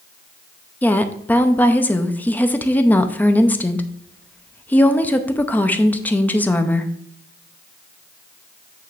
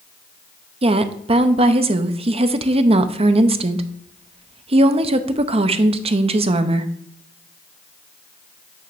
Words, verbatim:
Yet, bound by his oath, he hesitated not for an instant. He only took the precaution to change his armor.